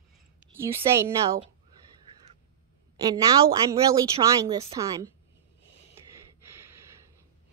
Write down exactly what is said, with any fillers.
You say no. And now I'm really trying this time.